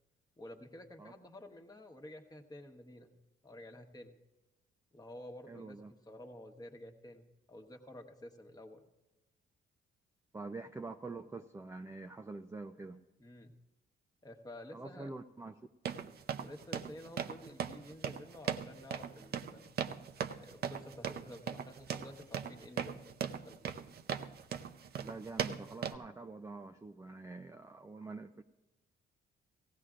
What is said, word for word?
وقبل كده كان في اه. حد هرب منها ورجع فيها تاني المدينة، أو رجع لها تاني، اللي هو برضه حلو الناس ده. مستغربة هو ازاي رجع تاني أو ازاي خرج أساسا من الأول. فبيحكي بقى كل القصة يعني حصل ازاي وكده. امم خلاص حلو، فلسه نسمع نشوف. لسه مستنيين اهو الجزء الجديد ينزل منه عشان نعرف ال- القصة بتاعتنا بتاعتنا لحد دلوقتي مش عارفين ايه اللي بيحصل. لا جامد ده، خلاص انا هتابعه ده واشوفه يعني اول ما نقفل.